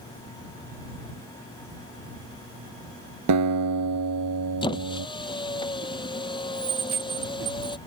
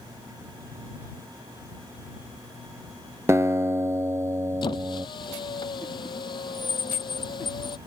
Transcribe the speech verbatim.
(no speech)